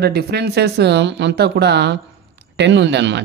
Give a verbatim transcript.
Differences అంతా కూడా ten ఉంది అన్నమాట.